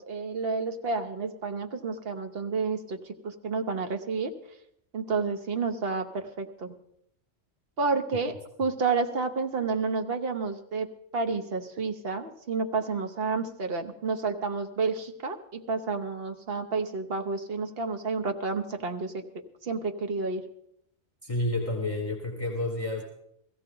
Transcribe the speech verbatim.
eh, lo del hospedaje en España, pues nos quedamos donde estos chicos que nos van a recibir. Entonces sí, nos da perfecto. Porque justo ahora estaba pensando, no nos vayamos de París a Suiza, sino pasemos a Ámsterdam. Nos saltamos Bélgica y pasamos a Países Bajos y nos quedamos ahí un rato de Ámsterdam. Yo sé que siempre he querido ir. Sí, yo también. Yo creo que dos días